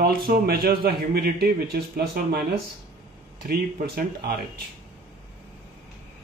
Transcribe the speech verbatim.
Also measures the humidity, which is plus or minus three percent R H.